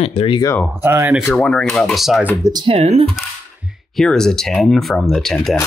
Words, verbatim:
There you go. Uh, and if you're wondering about the size of the tin, here is a tin from the tenth anniversary.